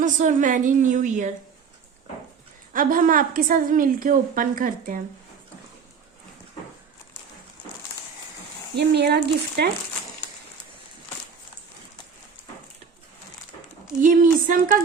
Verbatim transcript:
और many new year. अब हम आपके साथ मिलके ओपन करते हैं। ये मेरा गिफ्ट है, ये मीसम का